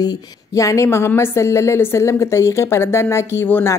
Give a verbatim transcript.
यानी मोहम्मद सल्लल्लाहु अलैहि वसल्लम के तरीक़े पर अदा ना की वो ना